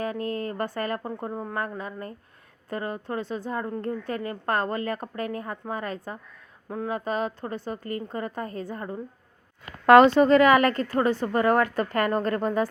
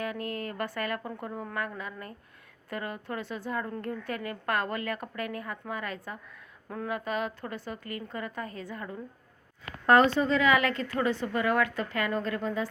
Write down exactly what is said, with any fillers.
आणि बसायला पण कोण मागणार नाही. तर थोडंसं झाडून घेऊन त्याने पा वल्ल्या कपड्याने हात मारायचा, म्हणून आता थोडंसं क्लीन करत आहे झाडून. पाऊस वगैरे आला की थोडंसं बरं वाटतं, फॅन वगैरे बंद